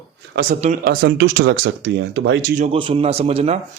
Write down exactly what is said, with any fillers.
असंतुष्ट रख सकती हैं। तो भाई चीज़ों को सुनना समझना